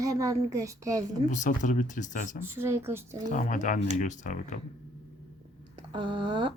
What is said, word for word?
Hemen gösterelim. Bu satırı bitir istersen. Şurayı göstereyim. Tamam hadi anneye göster bakalım. A,